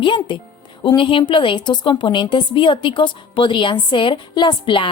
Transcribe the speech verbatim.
ambiente. Un ejemplo de estos componentes bióticos podrían ser las plantas,